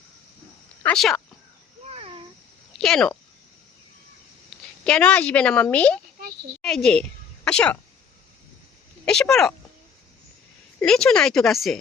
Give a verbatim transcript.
আসো। কেন কেন আসবে না মাম্মি? এই যে আসো, এসে পড়ো। লিচু নাই তো গাছে।